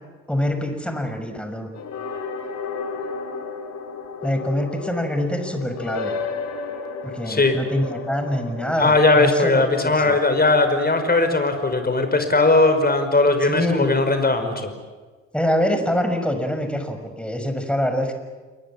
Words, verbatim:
comer pizza margarita, bro. La de comer pizza margarita es súper clave. Porque sí. no tenía carne ni nada. Ah, ya ves, porque la pizza margarita, ya la tendríamos que haber hecho más, porque comer pescado, en plan, todos los viernes sí. como que no rentaba mucho. A ver, estaba rico, yo no me quejo, porque ese pescado la verdad es que